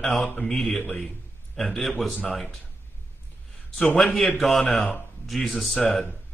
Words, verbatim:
out immediately, and it was night. So when he had gone out, Jesus said,